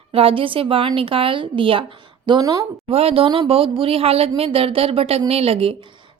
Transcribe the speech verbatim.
राज्य से बाहर निकाल दिया। दोनों वह दोनों बहुत बुरी हालत में दर दर भटकने लगे।